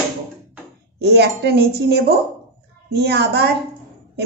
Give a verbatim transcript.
নেব। এই একটা নেচি নেব, নিয়ে আবার